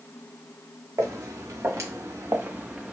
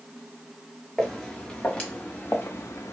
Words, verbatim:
(no speech)